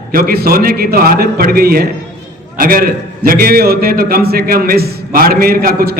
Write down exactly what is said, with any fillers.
क्योंकि सोने की तो आदत पड़ गई है। अगर जगे हुए होते तो कम से कम इस बाड़मेर का कुछ